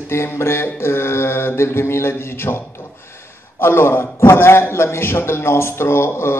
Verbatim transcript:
settembre eh, del duemiladiciotto. Allora, qual è la mission del nostro